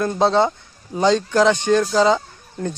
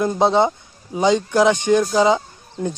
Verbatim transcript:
बघा, लाईक करा, शेअर करा आणि